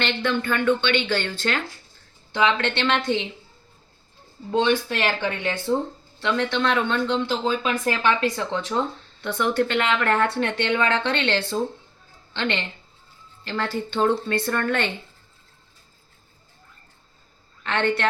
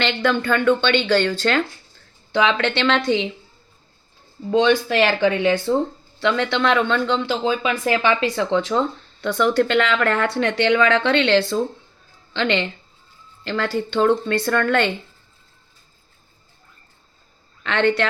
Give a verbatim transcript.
એકદમ ઠંડુ પડી ગયું છે તો આપણે તેમાંથી બોલ્સ તૈયાર કરી લેશું। તમે તમારો મનગમતો કોઈ પણ શેપ આપી શકો છો। તો સૌથી પહેલાં આપણે હાથને તેલવાળા કરી લેશું અને એમાંથી થોડુંક મિશ્રણ લઈ આ રીતે